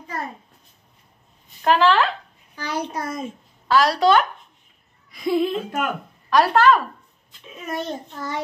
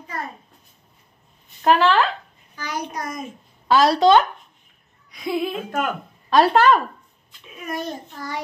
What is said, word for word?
क्या नाम है? अल्ताफ। अल्ताफ? अल्ताफ? नहीं।